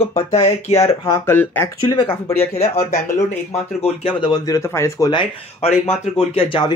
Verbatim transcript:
तो पता है कि यार हाँ कल एक्चुअली में काफी बढ़िया खेला है और बेंगलोर ने एकमात्र गोल किया, मतलब वन जीरो था फाइनल स्कोर लाइन, और एकमात्र गोल किया जावी